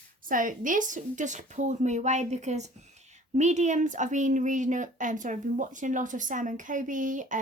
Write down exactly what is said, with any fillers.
So this just pulled me away because mediums, I've been reading, um, sorry, I've been watching a lot of Sam and Kobe.